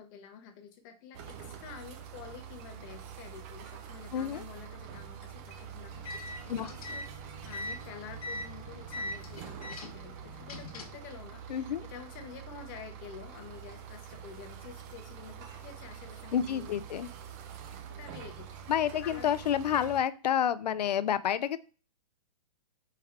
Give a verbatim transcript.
ওকে আমার হাতে কিছু থাকলে এক্সট্রা আমি পলি কিংবা ব্যাগ ক্যারি করি তখন এটা মনে করে আমার কাছে বাহ আমি কালার কোডিং করে সামনে দিয়ে এটা করতে গেল না এটা হচ্ছে আমি যে কোনো জায়গায় গেল আমি জাস্ট কাজটা করে দিলাম চেষ্টা করছি ঠিক আছে আশেপাশে জি জি জি বা এটা কিন্তু আসলে ভালো একটা মানে ব্যাপার এটাকে